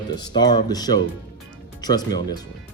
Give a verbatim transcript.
The star of the show. Trust me on this one.